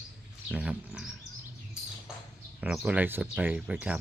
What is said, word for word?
นะครับเราก็ไลฟ์สดไปประจำ